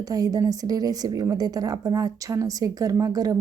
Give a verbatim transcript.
आहे धनश्री रेसिपीमध्ये. तर आपण आज छान असे गरमागरम